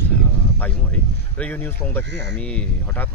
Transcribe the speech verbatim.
पायौँ है। र यो न्युज पाउँदाखेरि हामी हठात